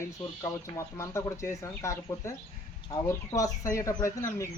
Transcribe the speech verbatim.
Tiles work కావచ్చు మొత్తం అంతా కూడా చేసాం. కాకపోతే ఆ వర్క్ ప్రాసెస్ అయ్యేటప్పుడు అయితే నేను మీకు